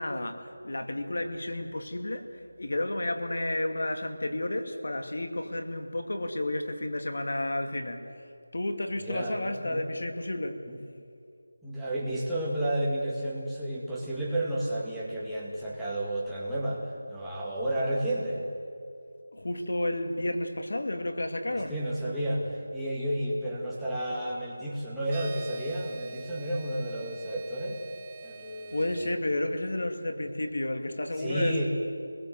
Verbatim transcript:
nada la película de Misión Imposible y creo que me voy a poner una de las anteriores para así cogerme un poco por si voy este fin de semana al cine. ¿Tú te has visto yeah. la saga esta de Misión Imposible? Habéis visto la de Misión Imposible, pero no sabía que habían sacado otra nueva. No, ahora reciente. Justo el viernes pasado, yo creo que la sacaron. Sí, no sabía. Y, y, y, pero no estará Mel Gibson, ¿no? ¿Era el que salía? ¿Mel Gibson era uno de los actores? El... Puede ser, pero yo creo que ese es de los del principio, el que está seguro. Sí. De...